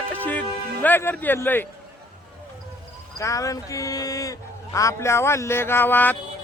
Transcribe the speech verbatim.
लय गर्दी आहे लय, कारण की आपल्या वाल्हे गावात